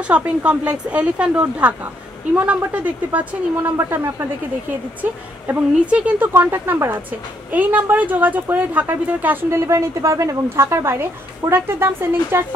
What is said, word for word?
Shopping complex, elephant road, Dhaka. Imo নাম্বারটা দেখতে পাচ্ছেন, ইমো নাম্বারটা আমি আপনাদেরকে দেখিয়ে দিচ্ছি এবং নিচে কিন্তু কন্ট্যাক্ট নাম্বার আছে। এই নাম্বারে যোগাযোগ করে ঢাকার ভিতরে ক্যাশ অন ডেলিভারি নিতে পারবেন এবং ঢাকার বাইরে প্রোডাক্টের দাম সেন্ডিং চার্জ